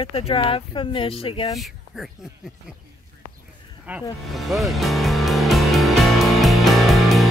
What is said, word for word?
The drive from Michigan. Ow, the bug.